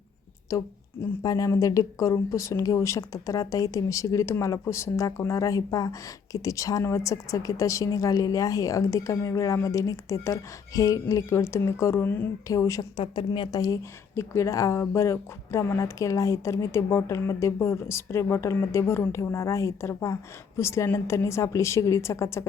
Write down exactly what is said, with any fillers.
तो पाण्यामध्ये डिप करून पुसून घेऊ शकता. तर आता इथे मी शिगडी तुम्हाला पुसून दाखवणार आहे. पहा किती छान व चकचकीत अशी निघालेली आहे, अगदी कमी वेळामध्ये निघते. तर हे लिक्विड तुम्ही करून ठेवू शकता. तर मी आता हे लिक्विड बरं खूप प्रमाणात केलं आहे, तर मी ते बॉटलमध्ये भर स्प्रे बॉटलमध्ये भरून ठेवणार आहे. तर पहा पुसल्यानंतरच आपली शिगडी चकाचक